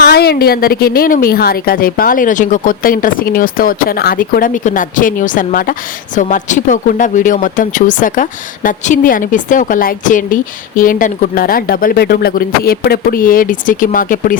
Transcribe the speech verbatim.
Hi అండి అందరికీ, నేను మీ హారిక జైపాల్. ఈరోజు ఇంకో కొత్త ఇంట్రెస్టింగ్ న్యూస్తో వచ్చాను. అది కూడా మీకు నచ్చే న్యూస్ అనమాట. సో మర్చిపోకుండా వీడియో మొత్తం చూసాక నచ్చింది అనిపిస్తే ఒక లైక్ చేయండి. ఏంటనుకుంటున్నారా, డబుల్ బెడ్రూమ్ల గురించి ఎప్పుడెప్పుడు ఏ డిస్ట్రిక్ట్కి మాకెప్పుడు